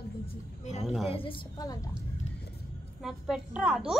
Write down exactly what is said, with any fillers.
నాకు పెట్టరాదు.